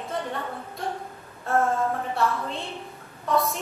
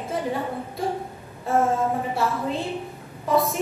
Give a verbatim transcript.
itu adalah untuk uh, mengetahui posisi